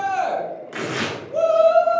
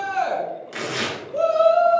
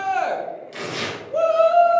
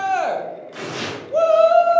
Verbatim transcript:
Woo!